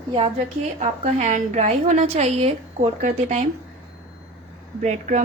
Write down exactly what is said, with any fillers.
याद रखिए आपका हैंड ड्राई होना चाहिए कोट करते टाइम। Bread crumb